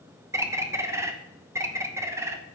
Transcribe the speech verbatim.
(no speech)